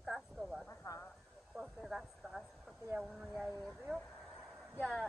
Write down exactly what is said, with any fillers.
gasto va. Ajá. Porque gastas, porque ya uno ya ebrio, ya